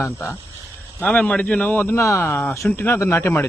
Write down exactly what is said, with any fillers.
ಅಂತ ನಾವೇನ್ ಮಾಡಿದ್ವಿ, ನಾವು ಅದನ್ನ ಶುಂಠಿನ ಅದನ್ನ ನಾಟಿ ಮಾಡಿದ್ವಿ.